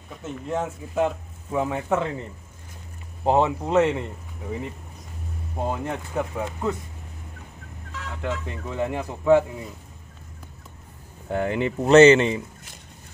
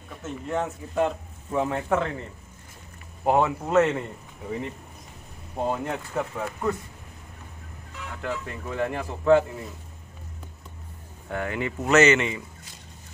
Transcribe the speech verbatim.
ketinggian sekitar dua meter ini. Pohon pule ini. Loh, ini pohonnya juga bagus. Ada benggolannya sobat ini. Nah, ini pule ini.